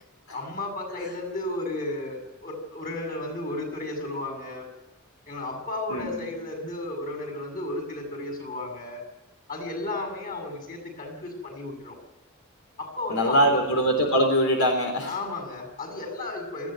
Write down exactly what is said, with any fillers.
அம்மா, அப்பா சைட்லருந்து ஒரு ஒரு உறவினர்கள் வந்து ஒரு துறைய சொல்லுவாங்க. எங்க அப்பாவோட ம். சைட்லருந்து உறவினர்கள் வந்து ஒரு சில துறைய சொல்லுவாங்க. அது எல்லாமே அவங்களுக்கு சேர்த்து கன்ஃப்யூஸ் பண்ணி விட்டுரும். அப்ப வந்து நல்லா அவங்க இருக்க குடும்பத்த குழப்பி விட்டுட்டாங்க. ஆமாங்க. அது எல்லாம் இப்ப